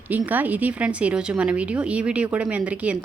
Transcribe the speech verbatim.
ఇంకా ఇది ఫ్రెండ్స్ ఈరోజు మన వీడియో. ఈ వీడియో కూడా మీ అందరికీ